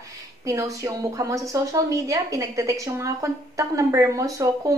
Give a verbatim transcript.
pinost yung mukha mo sa social media, pinagte-text yung mga contact number mo. So, kung